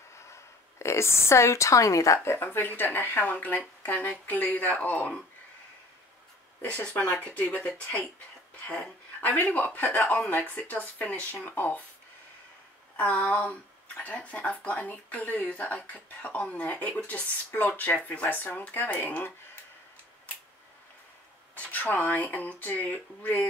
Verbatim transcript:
It is so tiny, that bit. I really don't know how I'm going to glue that on. This is when I could do with a tape pen. I really want to put that on there because it does finish him off. Um, I don't think I've got any glue that I could put on there. It would just splodge everywhere, so I'm going to try and do really